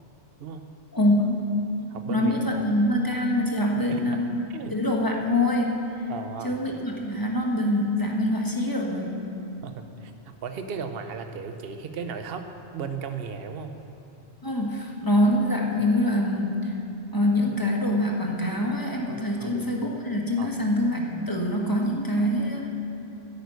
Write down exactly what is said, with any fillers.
đúng không? Ồ, Học bên nói mỹ thuật thì hơi cao nhưng mà chỉ học bên ờ, cái đồ họa thôi, chứ Ờ, mỹ thuật là nó gần dạng bên họa sĩ rồi. ủa thiết kế đồ họa là kiểu chị thiết kế nội thất bên trong nhà đúng không? Không, nó dạng giống như là ờ, những cái đồ họa quảng cáo ấy, em có thấy Ờ, trên Facebook hay là trên các sàn thương mại điện tử nó có những cái